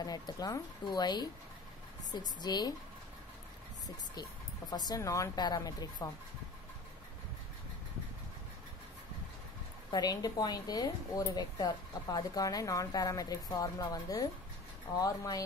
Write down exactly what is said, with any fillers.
எடுத்துக்கலாம் two i six j six k. இப்போ first நான் பாராமெட்ரிக் ஃபார்ம். இப்போ ரெண்டு பாயிண்ட் ஒரு வெக்டர், அப்போ அதுக்கான நான் பாராமெட்ரிக் ஃபார்முலா வந்து r minus